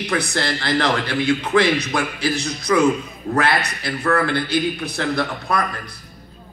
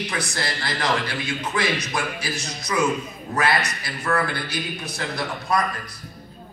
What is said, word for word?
percent, I know it, I mean, you cringe, but it is true, rats and vermin in eighty percent of the apartments